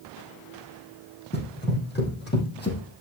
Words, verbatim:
(no speech)